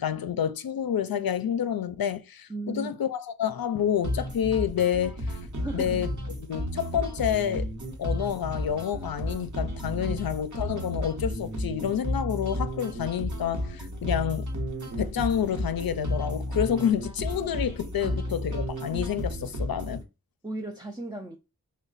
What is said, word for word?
약간 좀 더 친구를 사귀기가 힘들었는데 음. 고등학교 가서는 아 뭐 어차피 내 내 첫 번째 언어가 영어가 아니니까 당연히 잘 못하는 거는 어쩔 수 없지 이런 생각으로 학교를 다니니까 그냥 배짱으로 다니게 되더라고. 그래서 그런지 친구들이 그때부터 되게 많이 생겼었어 나는. 오히려 자신감이